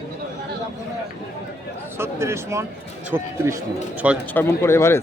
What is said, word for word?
ছত্রিশ মন ছত্রিশ মন ছয় ছয় মন করে এভারেজ।